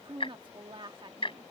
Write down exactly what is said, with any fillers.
Do not laugh at me.